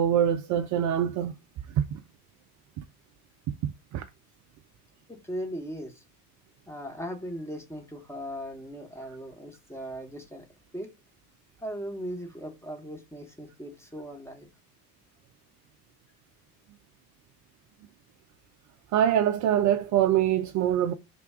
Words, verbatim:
over such an anthem. It really is. Uh, I have been listening to her new album. It's uh, just an epic. Her music al- always makes me feel so alive. I understand that for me it's more about